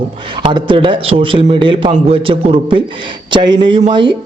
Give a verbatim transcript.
അടുത്തിടെ സോഷ്യൽ മീഡിയയിൽ പങ്കുവച്ച കുറിപ്പിൽ ചൈനയുമായി